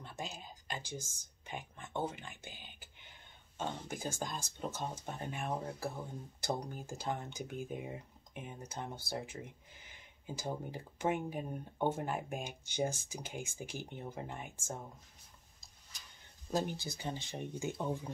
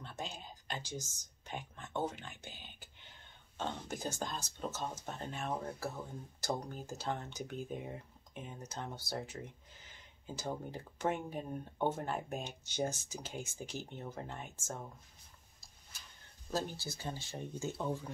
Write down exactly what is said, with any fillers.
my bath. I just packed my overnight bag um, because the hospital called about an hour ago and told me the time to be there and the time of surgery, and told me to bring an overnight bag just in case they keep me overnight. So let me just kind of show you the overnight